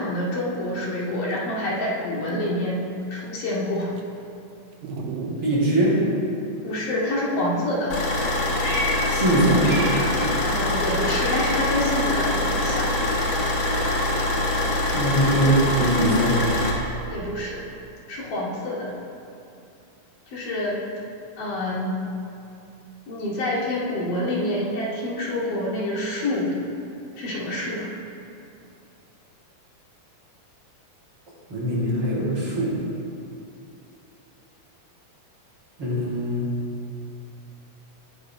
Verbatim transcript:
的中国水果，然后还在古文里面出现过。嗯，荔枝。不是，它是黄色的。杏子。嗯，也不是，但是它跟杏子长得很像。也不是，是黄色的。就是，呃，你在一篇古文里面应该听说过那个树是什么树？文里面还有个树。嗯。